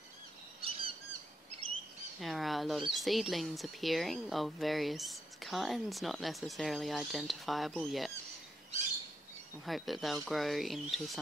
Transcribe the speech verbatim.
There are a lot of seedlings appearing of various kinds, not necessarily identifiable yet. I hope that they'll grow into something